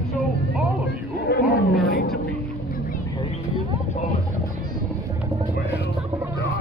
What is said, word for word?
So all of you are ready to be adolescents. Well,